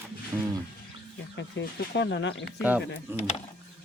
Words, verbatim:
อืมอยากให้ทุกคนเนาะเอฟซีก็ได้